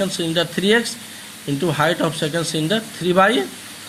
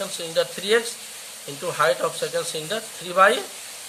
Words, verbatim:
cylinder three x into height of second cylinder three by